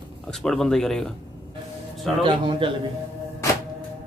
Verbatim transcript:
Expert बंदा ही करेगा। Start हो गया।